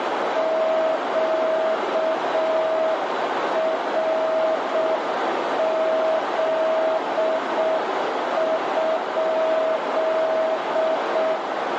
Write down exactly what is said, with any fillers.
(no speech)